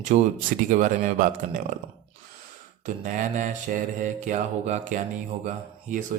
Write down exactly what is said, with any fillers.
जो सिटी के बारे में बात करने वाला हूँ। तो नया नया शहर है, क्या होगा क्या नहीं होगा ये सोच